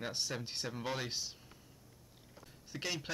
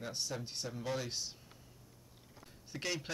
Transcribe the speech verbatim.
That's seventy-seven volleys. So the gameplay